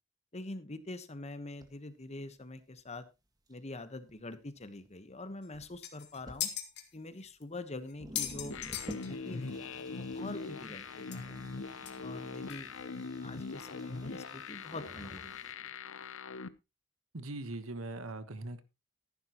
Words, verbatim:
लेकिन बीते समय में धीरे-धीरे समय के साथ मेरी आदत बिगड़ती चली गई और मैं महसूस कर पा रहा हूँ कि मेरी सुबह जगने की जो रूटीन है, वो और भी बिगड़ती जा रही है और मेरी आज के समय में स्थिति बहुत गंभीर है। जी, जी, जी, मैं अ, कहीं न